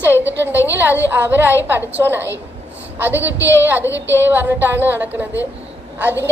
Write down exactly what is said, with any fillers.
ചെയ്തിട്ടുണ്ടെങ്കിൽ അത് അവരായി പഠിച്ചോനായി. അത് കിട്ടിയേ അത് കിട്ടിയേ പറഞ്ഞിട്ടാണ് നടക്കുന്നത്. അതിന്റെ